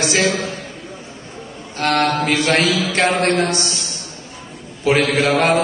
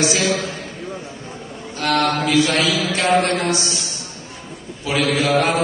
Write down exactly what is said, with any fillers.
A Misraín Cárdenas por el grabado.